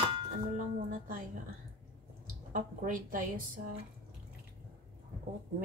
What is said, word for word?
ano lang muna tayo ah. Upgrade tayo sa oatmeal.